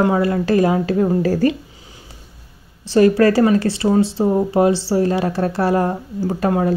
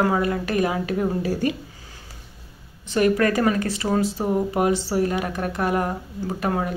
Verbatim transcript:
Model అంటే ఇలాంటివి ఉండేది. సో ఇప్పుడైతే మనకి స్టోన్స్తో పర్ల్స్తో ఇలా రకరకాల బుట్ట మోడల్